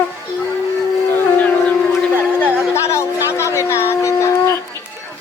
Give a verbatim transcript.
দাঁড়াও চা পাবে না